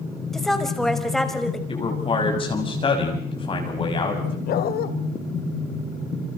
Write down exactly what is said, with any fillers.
To sell this forest was absolutely... It required some study to find a way out of the pit.